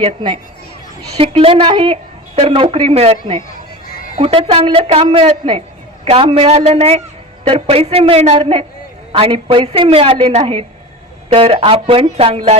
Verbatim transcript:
येत नाही, शिकले नाही तर नोकरी मिळत नाही, कुठे चांगलं काम मिळत नाही, काम मिळालं नाही तर पैसे मिळणार नाहीत, आणि पैसे मिळाले नाहीत तर आपण चांगला